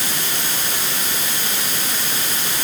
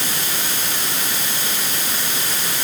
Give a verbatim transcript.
(no speech)